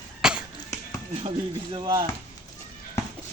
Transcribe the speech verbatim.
Nabibisa ba?